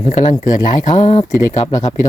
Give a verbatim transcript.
มันกำลังเกิดหลายครับสิได้กลับแล้วครับพี่น้อง